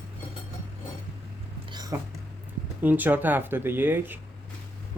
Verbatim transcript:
خب این چهار تا هفتاد و یک